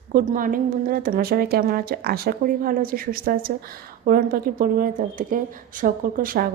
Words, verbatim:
Good morning বন্ধুরা, তোমরা সবাই কেমন আছো? আশা করি ভালো আছো, সুস্থ আছো। উড়ান পাখি পরিবারের তরফ থেকে সকলকে স্বাগত।